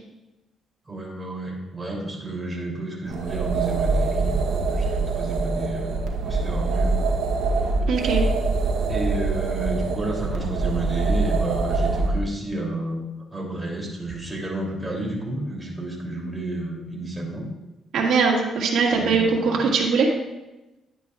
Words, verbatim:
Ouais, ouais, ouais. Ouais, parce que j'avais pas eu ce que je voulais en deuxième année, puis heu, j'ai fait une troisième année, heu, considérablement mieux. OK. Et heu, du coup, à la fin de ma troisième année, et bah, j'ai été pris aussi à à Brest. Je me suis également un peu perdu du coup, vu que j'ai pas eu ce que je voulais, heu, initialement. Ah merde, au final, tu as pas eu le Et concours que tu voulais?